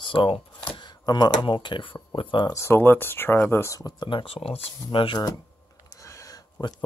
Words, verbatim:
So I'm, I'm okay for, with that. So let's try this with the next one. Let's measure it with the